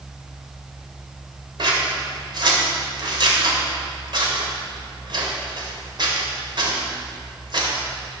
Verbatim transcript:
(no speech)